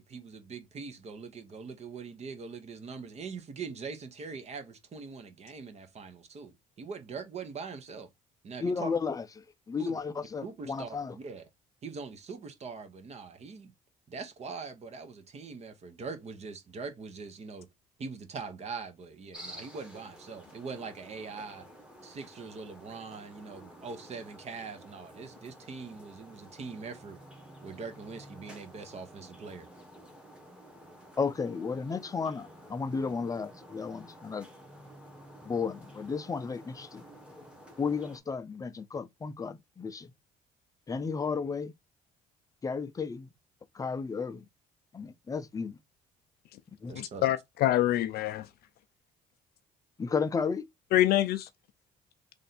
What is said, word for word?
he was a big piece. Go look at go look at what he did. Go look at his numbers. And you forgetting Jason Terry averaged twenty-one a game in that finals too. He wasn't Dirk wasn't by himself. Now you don't realize it. The reason why I said one time. Yeah, he was only superstar, but nah, he that squad, bro. That was a team effort. Dirk was just Dirk was just you know he was the top guy, but yeah, nah, he wasn't by himself. It wasn't like an A I. Sixers or LeBron, you know, oh seven Cavs. No, this this team was it was a team effort with Dirk Nowitzki being their best offensive player. Okay, well the next one I want to do that one last. That one's kind of boring, but this one is very interesting. Who are you going to start benching point guard this year? Penny Hardaway, Gary Payton, or Kyrie Irving? I mean, that's easy. Start Kyrie, man. You cutting Kyrie? Three niggas.